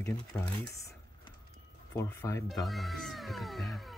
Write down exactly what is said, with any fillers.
Again, price for five dollars. Look at that.